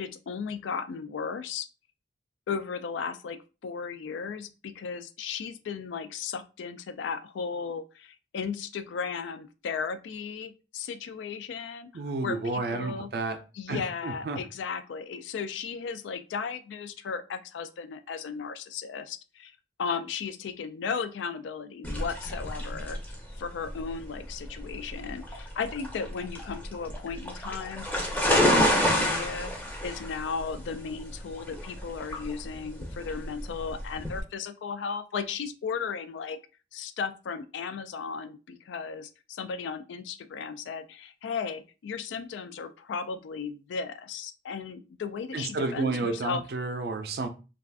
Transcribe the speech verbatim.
it's only gotten worse over the last like four years because she's been like sucked into that whole Instagram therapy situation. Ooh, where people, boy, I don't know that. Yeah, exactly. So she has like diagnosed her ex-husband as a narcissist. Um, she has taken no accountability whatsoever for her own like situation. I think that when you come to a point in time, is now the main tool that people are using for their mental and their physical health. Like she's ordering like stuff from Amazon because somebody on Instagram said, hey, your symptoms are probably this. And the way that she Instead of defends going to a herself, doctor or some